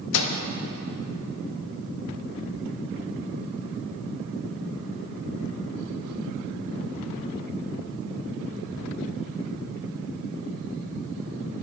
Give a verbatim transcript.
(no speech)